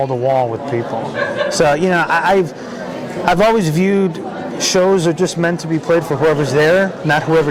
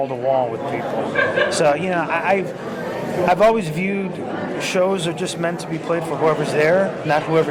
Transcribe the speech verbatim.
the wall with people. So, you know, I, I've I've always viewed shows are just meant to be played for whoever's there, not whoever